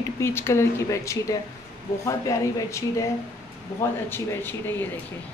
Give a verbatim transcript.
Peach colour की bedsheet है, बहुत प्यारी बेडशीट है, बहुत अच्छी बेडशीट है। ये देखिए